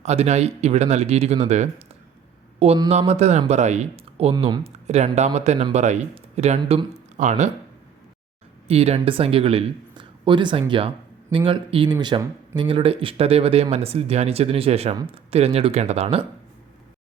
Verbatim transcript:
അതിനായി ഇവിടെ നൽകിയിരിക്കുന്നത് ഒന്നാമത്തെ നമ്പറായി ഒന്നും രണ്ടാമത്തെ നമ്പറായി രണ്ടും ആണ്. ഈ രണ്ട് സംഖ്യകളിൽ ഒരു സംഖ്യ നിങ്ങൾ ഈ നിമിഷം നിങ്ങളുടെ ഇഷ്ടദേവതയെ മനസ്സിൽ ധ്യാനിച്ചതിനു ശേഷം തിരഞ്ഞെടുക്കേണ്ടതാണ്.